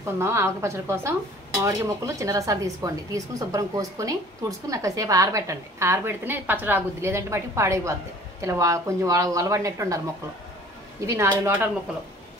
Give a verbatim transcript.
కొందాం ఆవకాయ పచ్చడి కోసం మామిడికాయ ముక్కలు చిన్న రసాలు తీసుకోండి. తీసుకుని శుభ్రం కోసుకొని తుడుచుకుని నాకు కాసేపు ఆరబెట్టండి. ఆరబెడితేనే పచ్చడి ఆగుద్ది, లేదంటే బట్టి పాడైపోద్ది. ఇలా కొంచెం వలవడినట్టు ఉండాలి ముక్కలు. ఇవి నాలుగు లోటల ముక్కలు